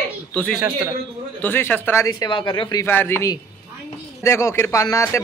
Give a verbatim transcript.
ਤੁਸੀਂ ਸ਼ਸਤਰ ਤੁਸੀਂ ਸ਼ਸਤਰਾਂ ਦੀ ਸੇਵਾ ਕਰ ਰਹੇ ਹੋ ਫ੍ਰੀ ਫਾਇਰ ਦੀ ਨਹੀਂ। देखो कृपाना ते